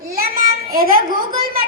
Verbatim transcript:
இல்ல மேம், ஏதோ கூகுள்